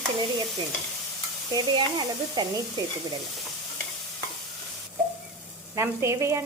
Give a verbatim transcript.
கிளறியேன். தேவையான அளவு தண்ணீர் சேர்த்துவிடலாம். நம் தேவையான